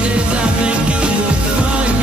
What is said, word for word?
(no speech)